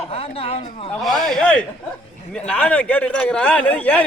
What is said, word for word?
நானும் கேட்டுட்டு தான் இருக்கிறேன்.